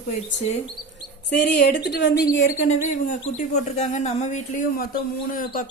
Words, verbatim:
போயிடுச்சு. சரி எடுத்துட்டு வந்து இங்கே ஏற்கனவே இவங்க குட்டி போட்டிருக்காங்க. நம்ம வீட்லேயும் மொத்தம் மூணு பப்பி